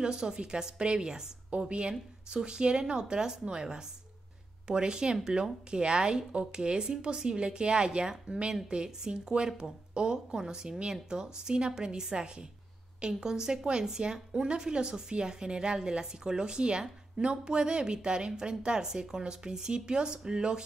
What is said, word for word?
filosóficas previas, o bien sugieren otras nuevas. Por ejemplo, que hay o que es imposible que haya mente sin cuerpo o conocimiento sin aprendizaje. En consecuencia, una filosofía general de la psicología no puede evitar enfrentarse con los principios lógicos